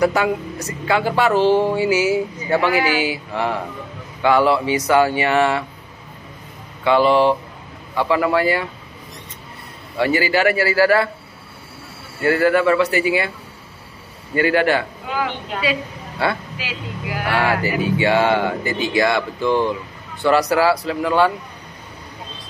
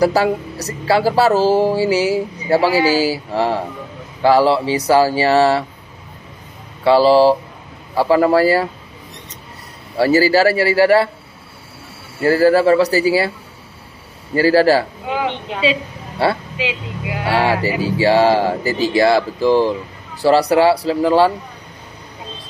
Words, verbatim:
Tentang kanker paru ini, gampang ini. Nah, kalau misalnya kalau apa namanya? Nyeri dada, nyeri dada. Nyeri dada berapa stagingnya? Nyeri dada? Oh, T tiga. Hah? T tiga. Ah, T tiga. T tiga, betul. Suara serak, sulit menelan.